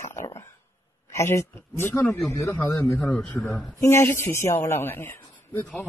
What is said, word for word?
卡了吧？还是没看着有别的孩子，也没看着有吃的，应该是取消了，我感觉。那淘宝。